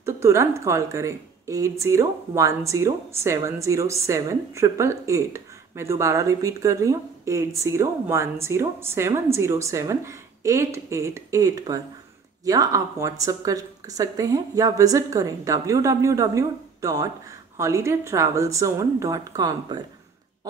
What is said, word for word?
तो तुरंत कॉल करें eight zero one zero seven zero seven triple eight. मैं दोबारा रिपीट कर रही हूँ, eight zero one zero seven zero seven eight eight eight पर, या आप व्हाट्सएप कर सकते हैं या विजिट करें W W W dot holiday travel zone dot com पर।